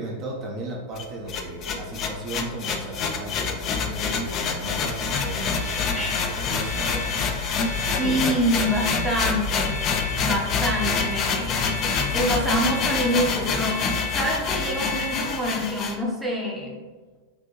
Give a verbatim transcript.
implementado también la parte donde la situación sí, bastante, bastante. Le pasamos saliendo un poco. ¿Sabes que llega un momento como en el que uno se